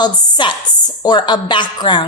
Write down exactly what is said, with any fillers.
sets or a background.